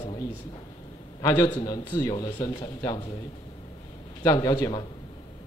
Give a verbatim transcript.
什么意思？它就只能自由的生成这样子而已。这样了解吗？